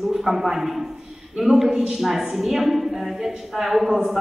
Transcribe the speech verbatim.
в компании. Немного лично о себе. Я читаю около ста